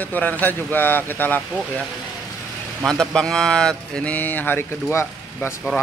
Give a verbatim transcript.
Turansa juga kita laku ya. Mantap banget. Ini hari kedua Baskoro